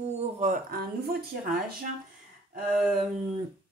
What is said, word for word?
pour un nouveau tirage. Euh,